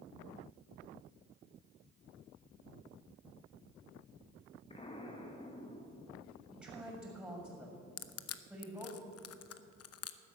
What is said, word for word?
He tried to call to them, but he both